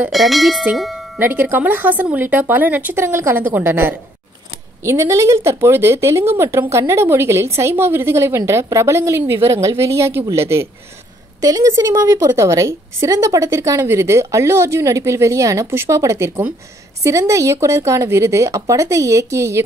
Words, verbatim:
ரன்வீர் சிங், நடிகர் கமலஹாசன் உள்ளிட்ட பல நட்சத்திரங்கள் கலந்து கொண்டனர். இந்த நிலையில் தற்பொழுது தெலுங்கு மற்றும் கன்னட மொழிகளில் சைமா விருதுகளை வென்ற பிரபலங்களின் விவரங்கள் வெளியாகி உள்ளது. தெலுங்கு சினிமாவை பொறுத்தவரை சிறந்த படத்திற்கான விருது அல்லு அர்ஜுன் நடிப்பில் வெளியான புஷ்பா படத்திற்கும், சிறந்த இயக்குநருக்கான விருது அப்படத்தை இயக்கிய